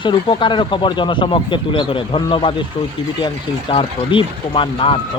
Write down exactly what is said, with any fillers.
উপকারের খবর জনসমক্ষে তুলে ধরে। ধন্যবাদ টিভিটিএন শিলচর প্রদীপ কুমার নাথ।